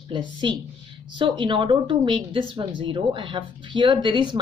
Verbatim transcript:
plus C. So in order to make this one zero, I have here there is